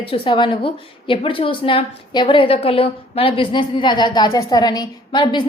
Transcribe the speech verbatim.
చూసావా నువ్వు? ఎప్పుడు చూసినా ఎవరు ఏదో ఒకళ్ళు మన బిజినెస్ని దా దాచేస్తారని, మన బిజినెస్